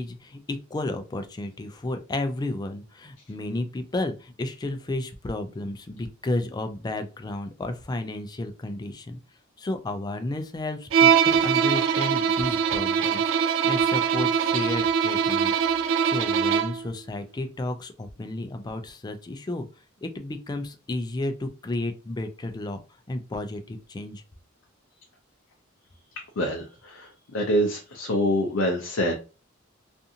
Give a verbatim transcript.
is equal opportunity for everyone. Many people still face problems because of background or financial condition. So awareness helps people understand these problems and support fair treatment. So when society talks openly about such issue, it becomes easier to create better law and positive change. Well, that is so well said.